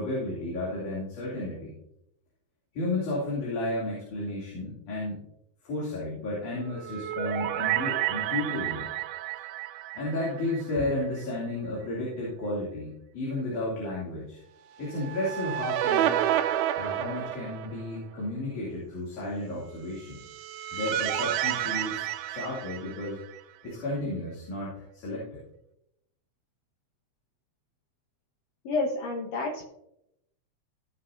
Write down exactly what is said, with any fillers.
probability rather than certainty. Humans often rely on explanation and foresight, but animals respond intu- intuitively. And that gives their understanding a predictive quality, even without language. It's impressive how can uh, how much can be communicated through silent observation. Their perception feels sharper because it's continuous, not selective. Yes, and that's